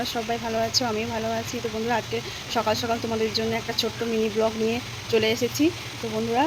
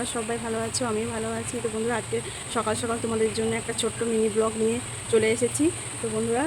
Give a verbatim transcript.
সবাই ভালো আছো, আমি ভালো আছি। তো বন্ধুরা আজকে সকাল সকাল তোমাদের জন্য একটা ছোট্ট মিনি ব্লগ নিয়ে চলে এসেছি। তো বন্ধুরা